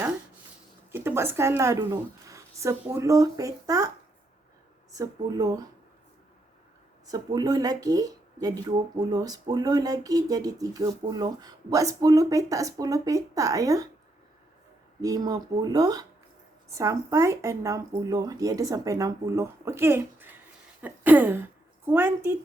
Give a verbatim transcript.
Ya. Kita buat skala dulu. sepuluh petak sepuluh. sepuluh lagi jadi dua puluh. sepuluh lagi jadi tiga puluh. Buat sepuluh petak sepuluh petak ya. lima puluh sampai enam puluh. Dia ada sampai enam puluh. Okey. Kuantiti